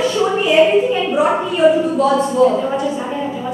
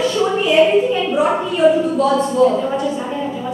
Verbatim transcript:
showed me everything and brought me here to do God's work.